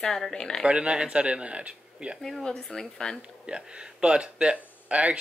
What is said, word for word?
Saturday night. Friday night yeah. and Saturday night. Yeah. Maybe we'll do something fun. Yeah. But the, I